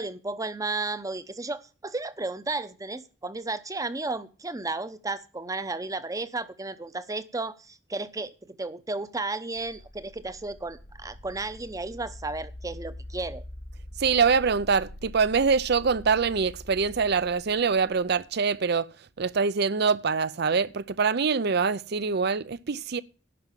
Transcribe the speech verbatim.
un poco el mambo y qué sé yo. O si no, preguntarle si tenés confianza. Che, amigo, ¿qué onda? ¿Vos estás con ganas de abrir la pareja? ¿Por qué me preguntás esto? ¿Querés que, que te, te gusta alguien? ¿Querés que te ayude con, con alguien? Y ahí vas a saber qué es lo que quiere. Sí, le voy a preguntar. Tipo, en vez de yo contarle mi experiencia de la relación, le voy a preguntar, che, pero me lo estás diciendo para saber. Porque para mí él me va a decir igual, es pisciano.